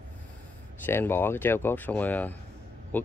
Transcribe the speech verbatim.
Sẽ anh bỏ cái treo cốt xong rồi quất